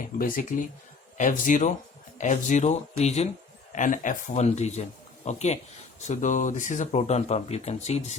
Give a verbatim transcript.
basically F zero, F zero region and F one region. Okay, so though this is a proton pump, you can see this